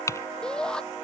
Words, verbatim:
(no speech)